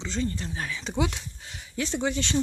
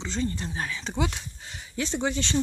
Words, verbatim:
окружение и так далее. Так вот, если говорить о щенках,